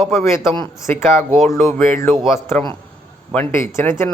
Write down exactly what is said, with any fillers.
లోపవేతం, cica, గోళ్లు, వేళ్లు, వస్త్రం వంటి చిన్న చిన్న